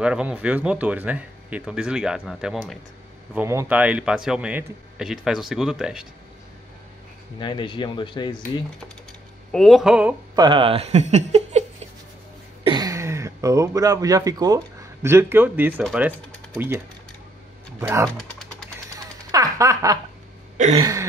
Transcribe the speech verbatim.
Agora vamos ver os motores, né? Que estão desligados, né, até o momento. Vou montar ele parcialmente. A gente faz o segundo teste. E na energia, um, dois, três e... Opa! O brabo já ficou do jeito que eu disse, ó. Parece... Uia! Bravo!